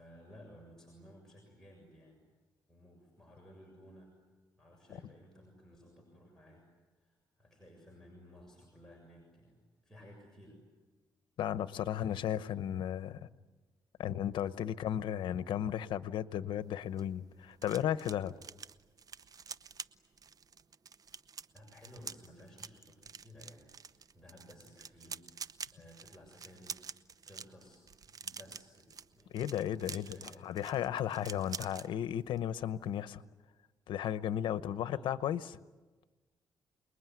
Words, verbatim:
لا لو بتصممه بشكل جامد يعني، وفي مهرجان الجونة معرفش هيبقى امتى، ممكن نظبط نروح معاه. هتلاقي فنانين مصر كلها هناك يعني، في حاجات كتير. لا انا بصراحة انا شايف ان ان انت قلت لي كام ر- يعني كام رحلة بجد بجد حلوين. طب ايه رأيك في دهب؟ دهب حلوة بس ما فيهاش نشاطات كتيرة يعني. دهب بس تخييم، آه تطلع سفاري، تغطس بس كده. ايه ده ايه ده ايه مفيش ده دي حاجة احلى حاجة. وانت ع- ايه ايه تاني مثلا ممكن يحصل؟ دي حاجة جميلة اوي. طب البحر بتاعها كويس؟